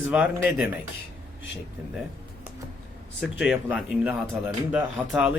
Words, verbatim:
var ne demek şeklinde. Sıkça yapılan imla hatalarını da hatalı